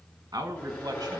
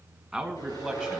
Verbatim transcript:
Our reflection